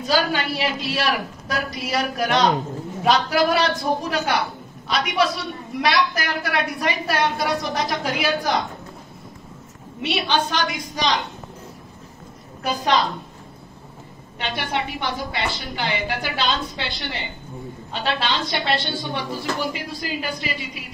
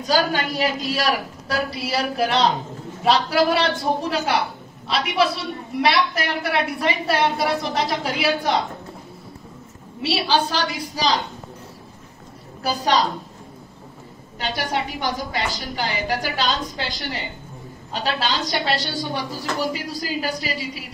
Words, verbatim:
जर नाहीये क्लिअर तर क्लिअर करा. रात्रभरात झोपू नका. आधीपासून मॅप तयार करा, डिझाईन तयार करा स्वतःच्या करिअरचा. मी असा दिसणार कसा, त्याच्यासाठी माझं पॅशन काय आहे. त्याचं डान्स पॅशन आहे. आता डान्सच्या पॅशन सोबत तुझी कोणती दुसरी इंडस्ट्री आहे जिथे